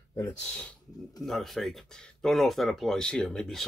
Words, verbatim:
then it's not a fake. Don't know if that applies here. Maybe so.